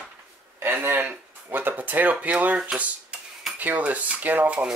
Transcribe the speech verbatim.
And then with the potato peeler, just peel this skin off on the